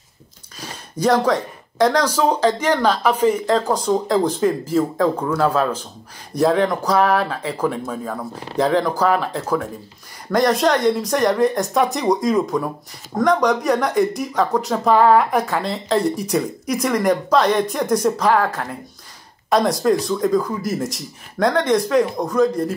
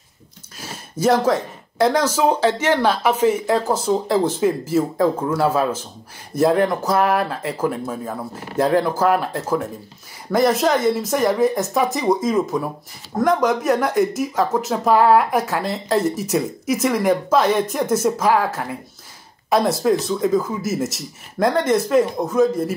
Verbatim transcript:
Yankwe, and then so a dear na afe ekoso e was fame bio el coronavirus. Yare no kwa na economy manuanum, yare no kwa na economy. Na yahwa yenim se yare e start wo Europe no. Na ba bia na edi akotene pa e kane e Italy. Italy ne ba ye tie te se pa kane. Ana Spain so ebe huru di na chi. Na na de Spain ohuru de